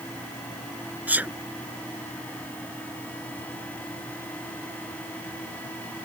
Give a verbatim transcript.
(no speech)